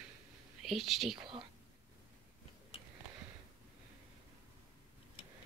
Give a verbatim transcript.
H D qual.